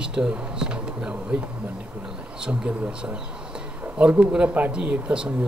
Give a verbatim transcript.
इष्टसँग कुरा हो है भन्ने कुरालाई सङ्केत गर्छ। अर्को कुरा पार्टी एकता संयोजन